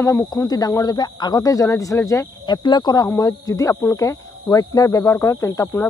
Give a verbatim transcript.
আমাৰ মুখ্যমন্ত্ৰী ডাঙৰদেৱে আগতে জনাই দিছিল যে এপ্লাই কৰাৰ সময়ত যদি আপোনালোকে হোৱাইটনাৰ ব্যৱহাৰ কৰে তেন্তে আপোনাৰ